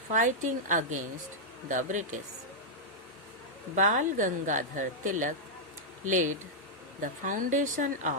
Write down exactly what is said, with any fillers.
fighting against the British. Bal Gangadhar Tilak laid the foundation of